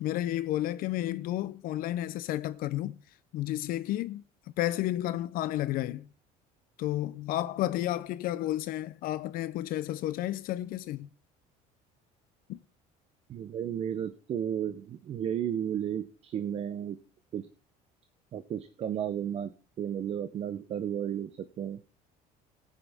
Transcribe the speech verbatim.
मेरा यही गोल है कि मैं एक दो ऑनलाइन ऐसे सेटअप कर लूं जिससे कि पैसिव इनकम आने लग जाए। तो आप बताइए आपके क्या गोल्स हैं, आपने कुछ ऐसा सोचा है इस तरीके से? भाई मेरा तो यही गोल है कि मैं कुछ कुछ कमा वमा के मतलब अपना घर वर ले सकूं।